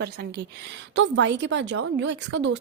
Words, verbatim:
Person की। तो Y के पास जाओ जो एक्स का दोस्त